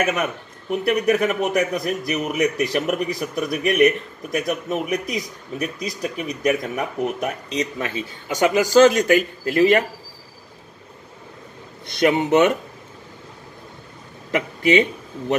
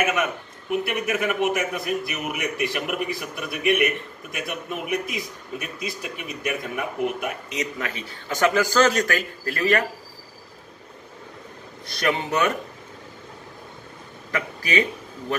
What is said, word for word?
करणार कोणत्या विद्यार्थ्यांना पोहता येत नसेल जे उरलेत ते शंभर पैकी सत्तर जे गेले तर त्याच्यातून उरले तीस म्हणजे तीस टक्के विद्यार्थ्यांना पोहता येत नाही असं आपल्याला सहज लिहिता येईल. ते लिहूया शंभर टक्के